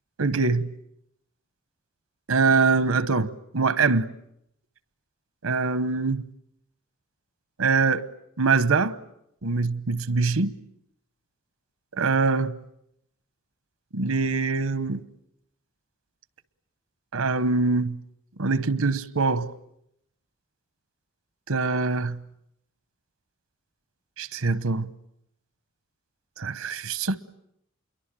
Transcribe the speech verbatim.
Ok. Euh, attends, moi, M. Euh, euh, Mazda ou Mis- Mitsubishi. Euh, les, euh, en équipe de sport, t'as. J'étais, attends. Attends, je suis sûr.